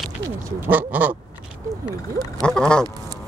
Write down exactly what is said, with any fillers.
Here you.